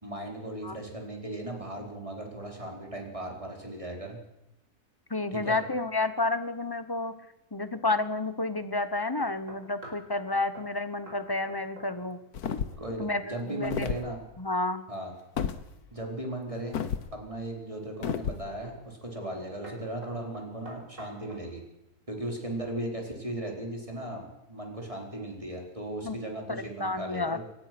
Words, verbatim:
Mind को हाँ, refresh करने के लिए ना बाहर घूमा कर, थोड़ा शाम के टाइम पार्क वार्क चले जाया कर। ठीक है, ठीक है। जाती हूँ यार पार्क, लेकिन मेरे को जैसे पार्क में भी कोई दिख जाता है ना, मतलब कोई कर रहा है तो मेरा भी मन करता है यार मैं भी कर लूँ। कोई तो मैं नहीं, जब भी मन मैंने, करे ना। हाँ। हाँ, जब भी मन करे अपना एक जो तेरे को मैंने बताया है उसको चबा लिया कर, उससे तेरा ना थोड़ा मन को ना शांति मिलेगी। क्योंकि उसके अंदर भी एक ऐसी चीज़ रहती है जिससे ना मन को शांति मिलती है, तो उसके हम जगह तू सिर में परेशान निकाल हूँ लिया कर। यार।